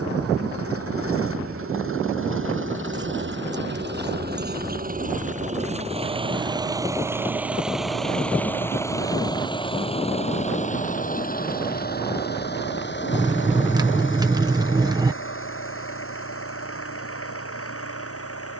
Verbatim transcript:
(no speech)